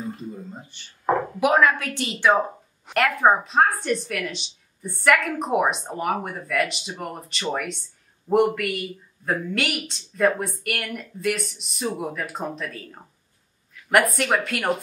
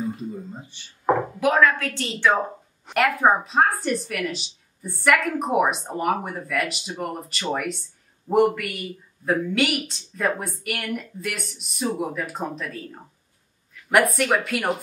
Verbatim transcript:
Thank you very much. Buon appetito! After our pasta is finished, the second course, along with a vegetable of choice, will be the meat that was in this sugo del contadino. Let's see what Pino